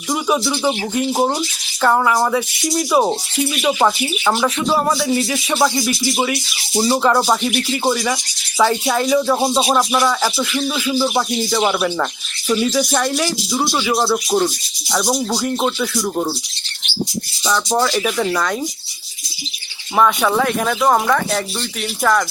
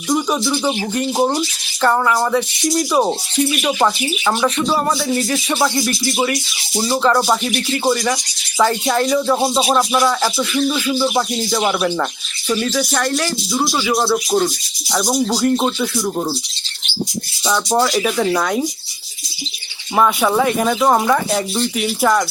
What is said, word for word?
দ্রুত দ্রুত বুকিং করুন, কারণ আমাদের সীমিত সীমিত পাখি, আমরা শুধু আমাদের নিজস্ব পাখি বিক্রি করি, অন্য কারো পাখি বিক্রি করি না। তাই চাইলেও যখন তখন আপনারা এত সুন্দর সুন্দর পাখি নিতে পারবেন না। তো নিতে চাইলে দ্রুত যোগাযোগ করুন এবং বুকিং করতে শুরু করুন। তারপর এটাতে নাই, মাশাআল্লাহ, এখানে তো আমরা এক দুই তিন চার